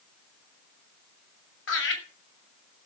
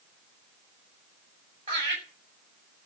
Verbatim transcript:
(no speech)